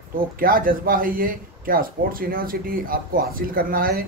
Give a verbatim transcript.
तो क्या जज्बा है ये, क्या स्पोर्ट्स यूनिवर्सिटी आपको हासिल करना है